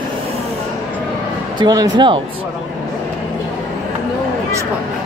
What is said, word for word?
Do you want anything else? No, it's fine.